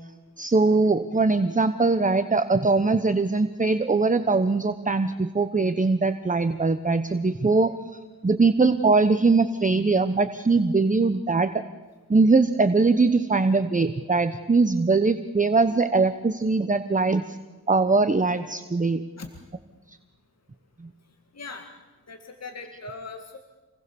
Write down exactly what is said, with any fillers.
So, for an example, right, uh, Thomas Edison failed over a thousands of times before creating that light bulb, right? So, before the people called him a failure, but he believed that in his ability to find a way, right? His belief gave us the electricity that lights our lives today. Yeah, that's a correct. Uh, so